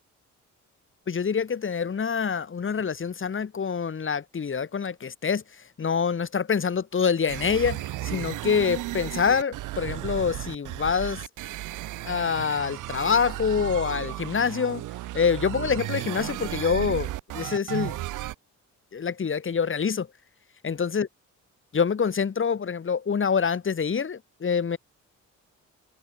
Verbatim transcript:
Pues yo diría que tener una una relación sana con la actividad con la que estés, no no estar pensando todo el día en ella, sino que pensar, por ejemplo, si vas al trabajo o al gimnasio, eh, yo pongo el ejemplo del gimnasio porque yo ese es el la actividad que yo realizo. Entonces, yo me concentro, por ejemplo, una hora antes de ir, eh, me